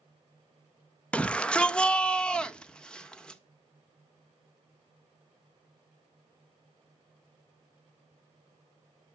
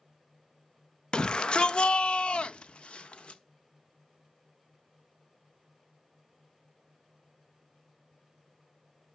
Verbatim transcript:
Come on!